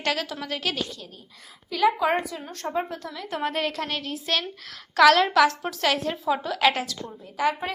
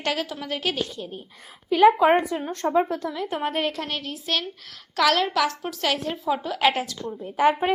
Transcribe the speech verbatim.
এটাকে তোমাদেরকে দেখিয়ে দিই। ফিল আপ করার জন্য সবার প্রথমে তোমাদের এখানে রিসেন্ট কালার পাসপোর্ট সাইজের ফটো অ্যাটাচ করবে। তারপরে